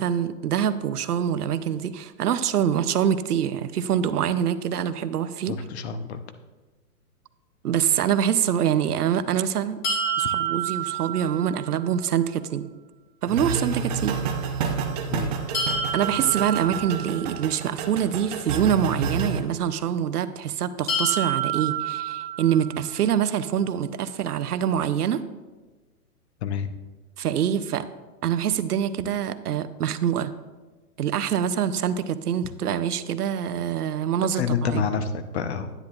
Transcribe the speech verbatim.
مثلا دهب وشرم والاماكن دي. انا رحت شرم، رحت شرم كتير يعني، في فندق معين هناك كده انا بحب اروح فيه. رحت شرم برضه. بس انا بحس يعني انا انا مثلا اصحاب جوزي وصحابي عموما اغلبهم في سانت كاترين، فبنروح سانت كاترين. مم. انا بحس بقى الاماكن اللي, اللي مش مقفوله دي في زونه معينه، يعني مثلا شرم وده بتحسها بتقتصر على ايه، ان متقفله مثلا الفندق متقفل على حاجه معينه. تمام. فايه فانا بحس الدنيا كده آه، مخنوقه. الاحلى مثلا في سانت كاترين انت بتبقى ماشي كده آه، مناظر تحس ان انت مع طبيعيه. نفسك بقى.